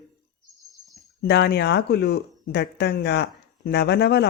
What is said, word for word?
దాని ఆకులు దట్టంగా నవనవలా